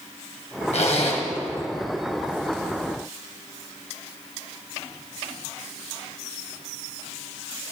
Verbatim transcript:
(no speech)